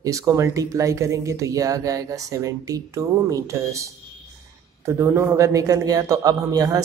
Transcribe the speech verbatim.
इसको मल्टीप्लाई करेंगे तो ये आ जाएगा सेवेंटी टू मीटर्स। तो दोनों अगर निकल गया तो अब हम यहाँ